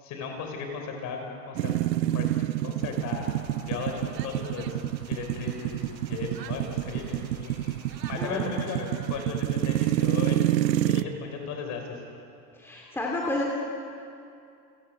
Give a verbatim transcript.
Se não conseguir consertar, consertar, viola tipo todas as diretrizes de responde, escrita. Mas agora, quando ele iniciou, ele respondia todas essas. Sabe uma coisa